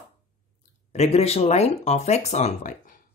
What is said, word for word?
regression line of x on y.